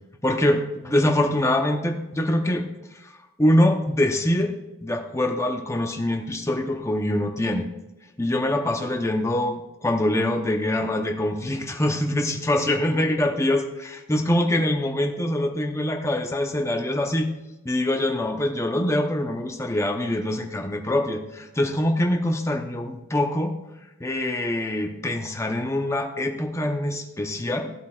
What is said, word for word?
Porque desafortunadamente yo creo que uno decide de acuerdo al conocimiento histórico que uno tiene. Y yo me la paso leyendo cuando leo de guerras, de conflictos, de situaciones negativas. Entonces como que en el momento solo tengo en la cabeza escenarios así. Y digo yo, no, pues yo los leo, pero no me gustaría vivirlos en carne propia. Entonces como que me costaría un poco eh, pensar en una época en especial